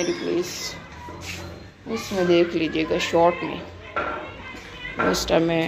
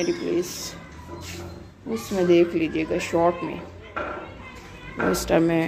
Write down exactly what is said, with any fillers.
please उसमें देख लीजिएगा शॉर्ट में वेस्टा में